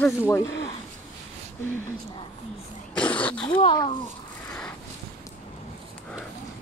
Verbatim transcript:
Злой. Вау!